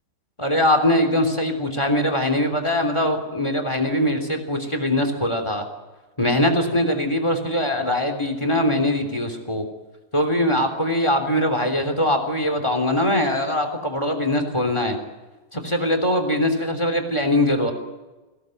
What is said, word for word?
अरे आपने एकदम सही पूछा है। मेरे भाई ने भी पता है, मतलब मेरे भाई ने भी मेरे से पूछ के बिजनेस खोला था। मेहनत उसने करी थी, पर उसको जो राय दी थी ना, मैंने दी थी उसको। तो भी आपको भी, आप भी मेरे भाई जैसे, तो आपको भी ये बताऊंगा ना मैं, अगर आपको कपड़ों का बिजनेस खोलना है, सबसे पहले तो बिजनेस की सबसे पहले प्लानिंग जरूर।